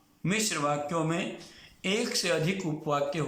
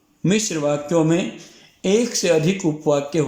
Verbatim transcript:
मिश्र वाक्यों में एक से अधिक उपवाक्य